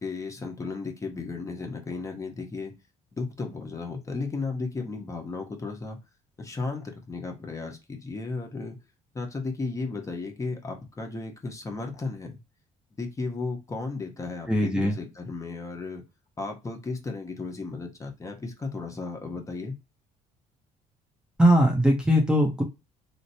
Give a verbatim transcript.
के संतुलन देखिए बिगड़ने से ना कहीं न कहीं देखिए दुःख तो बहुत ज़्यादा होता है। लेकिन आप देखिए अपनी भावनाओं को थोड़ा-सा शांत रखने का प्रयास कीजिए और साथ-साथ देखिए ये बताइए कि आपका जो एक समर्थन है, देखिए वो कौन देता है जी, आपके जी। जैसे घर में और आप किस तरह की थोड़ी-सी मदद चाहते हैं? आप इसका थोड़ा-सा बताइए। हाँ, देखिए तो कु